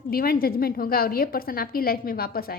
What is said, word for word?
Divine judgement होगा और ये पर्सन आपकी लाइफ में वापस आए।